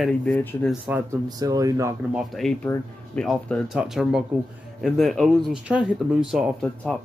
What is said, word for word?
Daddy bitch and then slapped him silly, knocking him off the apron, I mean off the top turnbuckle. And then Owens was trying to hit the moonsault off the top